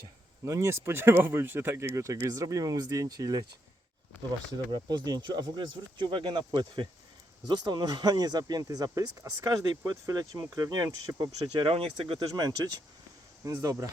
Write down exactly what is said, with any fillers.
No nie spodziewałbym się takiego czegoś. Zrobimy mu zdjęcie i leci. Zobaczcie, dobra, po zdjęciu. A w ogóle zwróćcie uwagę na płetwy. Został normalnie zapięty za pysk, a z każdej płetwy leci mu krew. Nie wiem, czy się poprzecierał, nie chcę go też męczyć. Więc dobra,